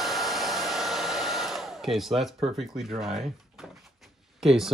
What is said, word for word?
Okay, so that's perfectly dry. Okay, so